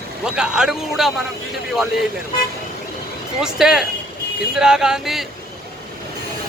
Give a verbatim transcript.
ఒక అడుగు కూడా మనం బీజేపీ వాళ్ళు వేయలేరు. చూస్తే ఇందిరాగాంధీ